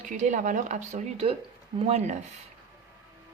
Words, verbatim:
calculer la valeur absolue de moins neuf.